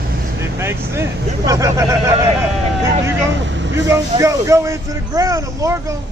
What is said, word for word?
It makes sense. If you gonna you gonna go go into the ground, the Lord gonna